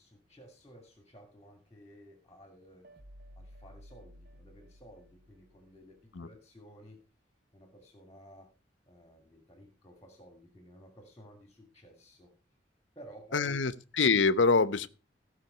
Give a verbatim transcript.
successo è associato anche al, al fare soldi, ad avere soldi, quindi con delle piccole azioni una persona eh, diventa ricca o fa soldi, quindi è una persona di successo. Però poi Eh, sì, però bis-